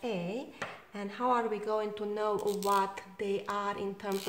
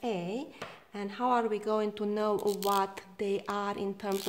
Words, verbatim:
A. And how are we going to know what they are in terms